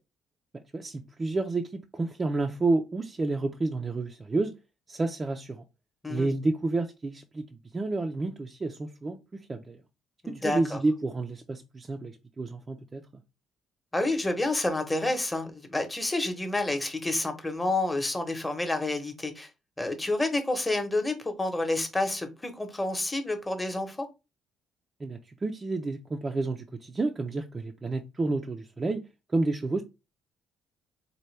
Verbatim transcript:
Bah, tu vois, si plusieurs équipes confirment l'info ou si elle est reprise dans des revues sérieuses, ça c'est rassurant. Les Mhm. découvertes qui expliquent bien leurs limites aussi, elles sont souvent plus fiables d'ailleurs. Est-ce que tu as des D'accord. idées pour rendre l'espace plus simple à expliquer aux enfants peut-être? Ah oui, je veux bien, ça m'intéresse, hein. Bah, tu sais, j'ai du mal à expliquer simplement, heu, sans déformer la réalité. Heu, tu aurais des conseils à me donner pour rendre l'espace plus compréhensible pour des enfants? Eh bien, tu peux utiliser des comparaisons du quotidien, comme dire que les planètes tournent autour du Soleil, comme des chevaux